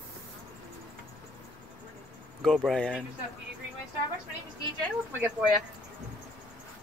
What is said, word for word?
Go, Brian. My name is D J. What can we get for you?